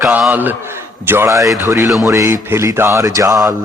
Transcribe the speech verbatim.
কাল জড়ায় ধরিল মোরে ফেলি তার জাল।